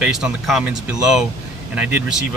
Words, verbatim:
based on the comments below, and I did receive